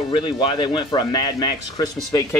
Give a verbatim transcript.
Really why they went for a Mad Max Christmas Vacation